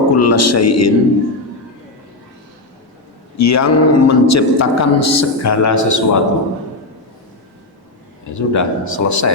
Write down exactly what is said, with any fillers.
kulla syai'in, yang menciptakan segala sesuatu. Ya sudah selesai.